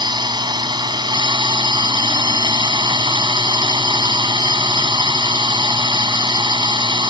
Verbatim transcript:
(no speech)